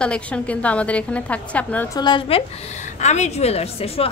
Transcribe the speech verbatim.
Collection কিন্তু আমাদের এখানে থাকছে, আপনারা চলে আসবেন আমি জুয়েলার্সে। সো